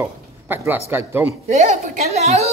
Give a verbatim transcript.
Oh, empat belas kaitom. Eh, berkalau.